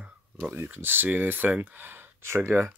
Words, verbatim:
Not that you can see anything. Trigger.